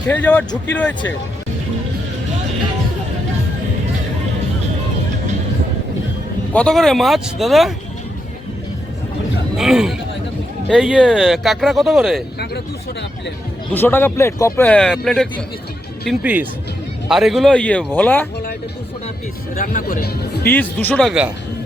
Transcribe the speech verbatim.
খেয়ে যাওয়ার ঝুঁকি রয়েছে। কত করে মাছ দাদা? এই কাঁকড়া কত করে? দুশো টাকা প্লেট। ক প্লেটে তিন পিস। আর এগুলো ইয়ে ভোলা পিস দুশো টাকা।